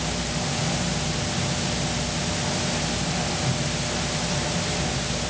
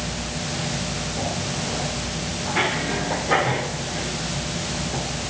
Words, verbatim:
(no speech)